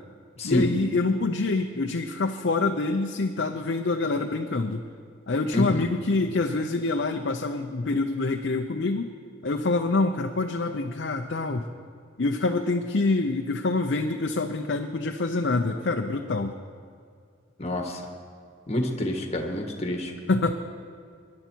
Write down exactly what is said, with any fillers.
Sim. E aí eu não podia ir, eu tinha que ficar fora dele, sentado vendo a galera brincando. Aí eu tinha um amigo que, que às vezes ele ia lá, ele passava um período do recreio comigo, aí eu falava, não, cara, pode ir lá brincar, tal. E eu ficava tendo que, eu ficava vendo o pessoal brincar e não podia fazer nada. Cara, brutal. Nossa, muito triste, cara, muito triste.